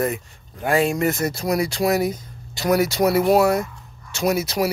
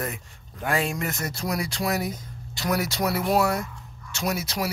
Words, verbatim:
But I ain't missing twenty twenty, twenty twenty-one, twenty twenty.